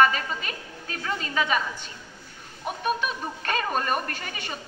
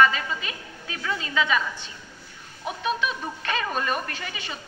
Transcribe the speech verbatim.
তাদের প্রতি তীব্র নিন্দা জানাচ্ছি। অত্যন্ত দুঃখের হলেও বিষয়টি সত্যি